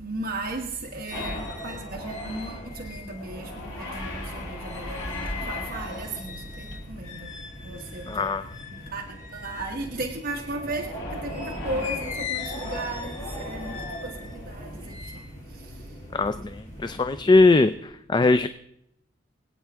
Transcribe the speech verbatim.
Mas é, a qualidade é muito linda mesmo. Vale, assim, super recomendo você. Ah. Ah, e tem que ir mais uma vez, porque tem muita coisa, são muitos lugares, é, muitas possibilidades, enfim. Ah, sim. Principalmente a região